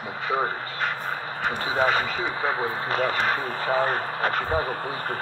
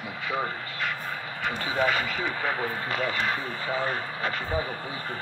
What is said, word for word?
Maturities. In two thousand two, February two thousand two, Chicago Police